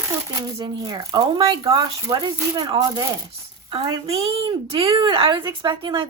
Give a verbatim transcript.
things in here. Oh my gosh, what is even all this? Eileen, dude, I was expecting like